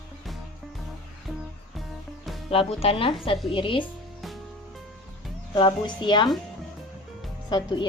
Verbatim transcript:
labu tanah satu iris, labu siam satu iris.